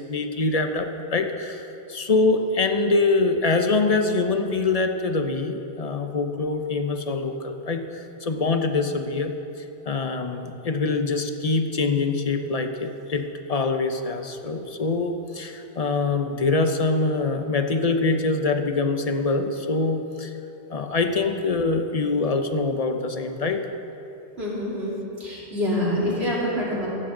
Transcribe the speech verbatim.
neatly wrapped up, right? So, and uh, as long as human feel that the we, uh, folklore, famous or local, right? So bond disappear. Um, it will just keep changing shape like it, it always has. So, so um, there are some uh, mythical creatures that become symbols. So uh, I think uh, you also know about the same, right? Mm-hmm. Yeah, if you ever heard about